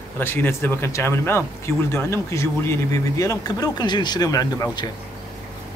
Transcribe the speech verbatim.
راشينات دابا كنتعامل معاهم كيولدوا عندهم كيجيبوا لي لي بيبي ديالهم كبروا وكنجي نشريهم من عندهم عاوتاني.